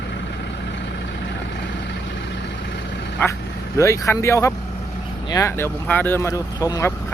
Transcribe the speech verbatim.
อ่ะเหลืออีกคันเดียวครับเนี่ยเดี๋ยวผมพาเดินมาดูชมครับ